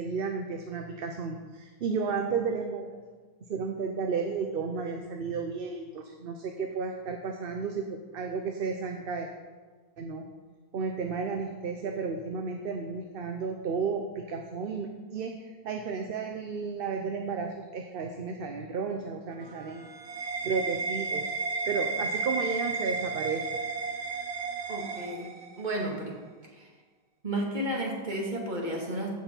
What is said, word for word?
Digan que es una picazón. Y yo antes de la embarazo me hicieron test de alergia y todo me había salido bien, entonces no sé qué pueda estar pasando, si fue algo que se desencadenó con el tema de la anestesia, pero últimamente a mí me está dando todo picazón y, me- y eh, a diferencia de la vez del embarazo, esta vez sí me salen ronchas, o sea, me salen brotecitos, pero así como llegan se desaparecen. Ok, bueno, Pri, más que la anestesia podría ser